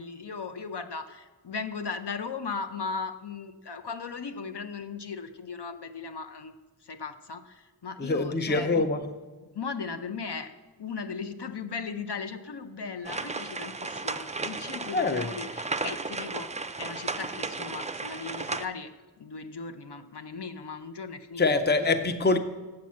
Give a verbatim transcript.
Io, io guarda, vengo da, da Roma, ma mh, quando lo dico mi prendono in giro perché dicono, vabbè, Dilema, mh, sei pazza, ma io, Dici a cioè, Roma? Modena per me è una delle città più belle d'Italia, cioè è proprio bella, a me piace tantissimo. Il centro di Eh, Napoli è, ti dico, è una città che insomma la devi visitare due giorni, ma, ma nemmeno, ma un giorno è finito. certo, è, è piccoli-